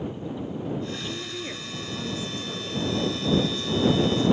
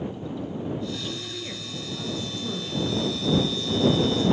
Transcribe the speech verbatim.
In the rear, on the